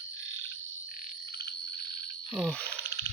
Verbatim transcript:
Oh.